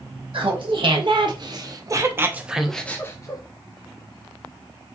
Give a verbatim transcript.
Oh yeah, that, that that's funny.